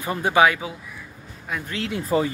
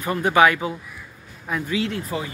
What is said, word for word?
from the Bible and reading for you.